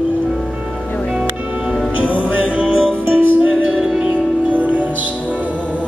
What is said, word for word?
Yo vengo a ofrecer mi corazón.